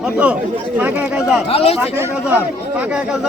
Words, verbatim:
কত? পাকা এক হাজার, পাকা এক হাজার, পাকা এক হাজার।